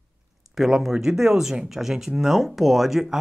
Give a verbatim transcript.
Pelo amor de Deus, gente, a gente não pode